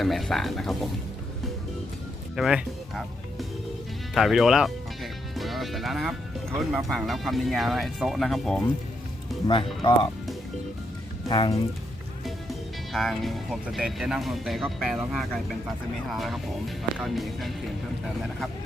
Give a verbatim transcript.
แม่สานะครับผมใช่ไหมครับถ่ายวิดีโอแล้วโอเคเสร็จแล้วนะครับขึ้นมาฝั่งแล้วความดีงามไอโซะนะครับผมมาก็ทางทางโฮมสเตย์เจ๊นั่งโฮมสเตย์ก็แปลแล้วผ้ากลายเป็นซาซิมิฮาแล้วครับผมแล้วก็มีเครื่องเคียงเพิ่มเติมด้วยนะครับ